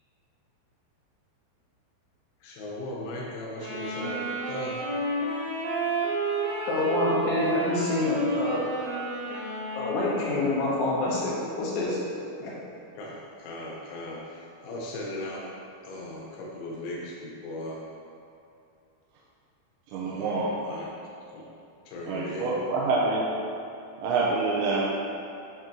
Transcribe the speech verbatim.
Uh, one kid, have you seen a, uh, a light came on my phone? I said, "What's this?" Con, con, con. I was sending out uh, a couple of links before Come on. I, I turned All right. it in. What what happened? What happened to them?